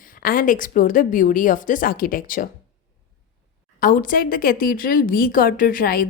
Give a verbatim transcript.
and explore the beauty of this architecture. Outside the cathedral, we got to try